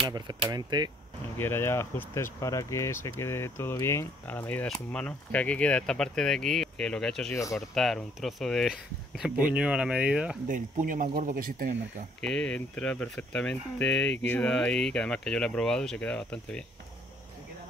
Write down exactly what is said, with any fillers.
perfectamente. Aquí ahora ya ajustes para que se quede todo bien a la medida de sus manos. Aquí queda esta parte de aquí, que lo que ha hecho ha sido cortar un trozo de, de puño de, a la medida. Del puño más gordo que existe en el mercado. Que entra perfectamente y queda ahí, que además que yo lo he probado y se queda bastante bien.